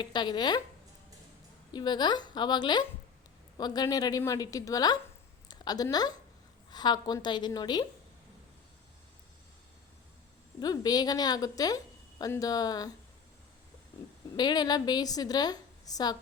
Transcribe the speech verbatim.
ಆಗಿದೆ. ಇವಾಗ ಆವಾಗಲೇ ಒಗ್ಗರಣೆ ರೆಡಿ ಮಾಡಿಟ್ಟಿದ್ವಲ್ಲ ಅದನ್ನು ಹಾಕ್ಕೊತಾ ಇದ್ದೀನಿ ನೋಡಿ. ಇದು ಬೇಗನೆ ಆಗುತ್ತೆ. ಒಂದು ಬೇಳೆ ಎಲ್ಲ ಬೇಯಿಸಿದ್ರೆ ಸಾಕು.